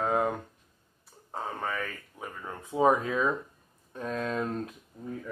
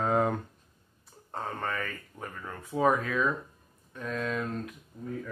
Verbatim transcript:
um, on my living room floor here, and we